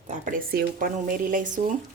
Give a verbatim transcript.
તો આપણે સેવ પણ ઉમેરી લઈશું.